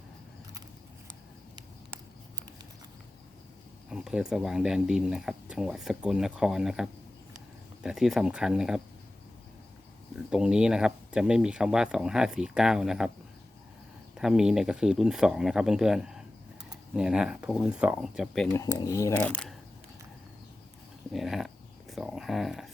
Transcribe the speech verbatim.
อำเภอสว่างแดนดินนะครับจังหวัดสกลนครนะครับแต่ที่สำคัญนะครับตรงนี้นะครับจะไม่มีคำว่าสองห้าสี่เก้านะครับถ้ามีเนี่ยก็คือรุ่นสองนะครับเพื่อนๆเนี่ยนะฮะพวกรุ่นสองจะเป็นอย่างนี้นะครับเนี่ยนะฮะสองห้า